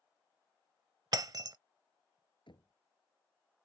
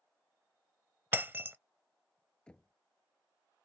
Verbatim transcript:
(no speech)